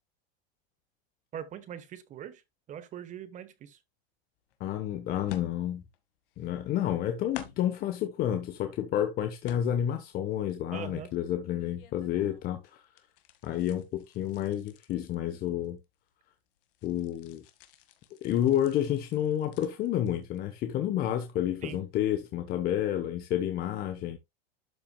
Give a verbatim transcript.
PowerPoint é mais difícil que o Word? Eu acho o Word mais difícil. Ah, ah, não. Né? Não, é tão, tão fácil quanto, só que o PowerPoint tem as animações lá, né, Aham. que eles aprendem a fazer e tal. Aí é um pouquinho mais difícil, mas o, o, e o Word a gente não aprofunda muito, né? Fica no básico ali, fazer um Sim. texto, uma tabela, inserir imagem.